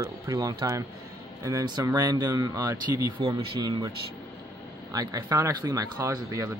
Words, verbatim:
a pretty long time. And then some random uh, T V four machine, which I, I found actually in my closet the other